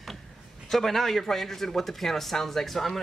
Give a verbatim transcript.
So by now you're probably interested in what the piano sounds like, so I'm going